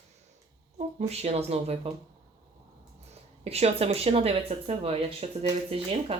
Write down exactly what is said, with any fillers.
О, мужчина знову випав. Якщо це мужчина дивиться, це ви. Якщо це дивиться жінка,